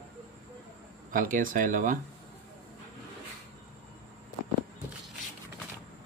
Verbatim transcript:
ভালকৈ চাই ল'বা।